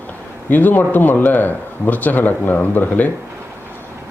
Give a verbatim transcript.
இது மட்டுமல்ல விருச்சக லக்ன அன்பர்களே,